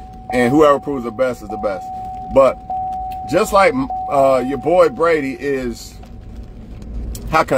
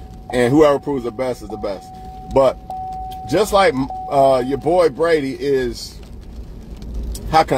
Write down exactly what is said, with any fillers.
and whoever proves the best is the best. But just like uh, your boy Brady is, how can